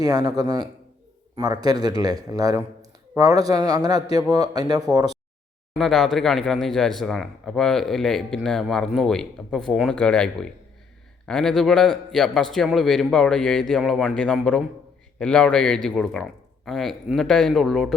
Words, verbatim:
ചെയ്യാനൊക്കെ ഒന്ന് മറക്കരുതിട്ടില്ലേ എല്ലാവരും. അപ്പോൾ അവിടെ അങ്ങനെ എത്തിയപ്പോൾ അതിൻ്റെ ഫോറസ്റ്റ് രാത്രി കാണിക്കണമെന്ന് വിചാരിച്ചതാണ്. അപ്പോൾ അല്ലേ പിന്നെ മറന്നുപോയി. അപ്പോൾ ഫോൺ കേടായിപ്പോയി. അങ്ങനെ ഇതിവിടെ ഫസ്റ്റ് നമ്മൾ വരുമ്പോൾ അവിടെ എഴുതി നമ്മളെ വണ്ടി നമ്പറും എല്ലാം അവിടെ എഴുതി കൊടുക്കണം. എന്നിട്ട് അതിൻ്റെ ഉള്ളിലോട്ട്